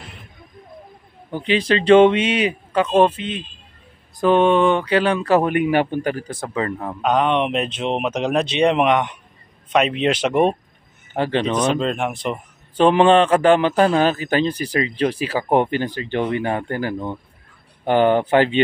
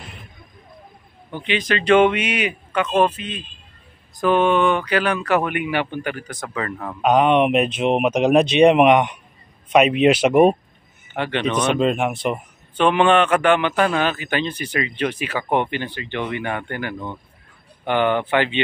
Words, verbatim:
Okay, Sir Joey, ka-coffee. So, kailan ka huling napunta rito sa Burnham? Ah, medyo matagal na, G M, mga five years ago. Ah, ganun? Dito sa Burnham, so... So, mga kadamatan, ha, kita nyo si Sir Joey, si ka-coffee ng Sir Joey natin, ano, uh, five years